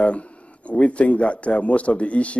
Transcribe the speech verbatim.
Uh, we think that uh, most of the issues